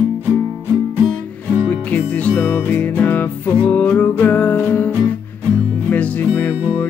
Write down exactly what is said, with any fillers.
We keep this love in a photograph. We message memory